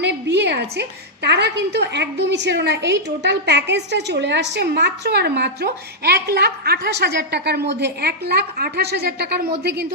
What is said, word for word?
মানে বিয়ে আছে তারা কিন্তু একদমই ছেড়ো না। এই টোটাল প্যাকেজটা চলে আসছে মাত্র আর মাত্র এক লাখ আঠাশ হাজার টাকার মধ্যে। এক লাখ আঠাশ হাজার টাকার মধ্যে কিন্তু